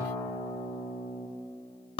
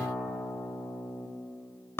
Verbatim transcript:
(no speech)